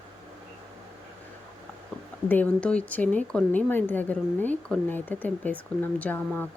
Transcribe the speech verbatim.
దేవునితో ఇచ్చేనే కొన్ని మా ఇంటి దగ్గర ఉన్నాయి, కొన్ని అయితే తెంపేసుకున్నాం. జామాకు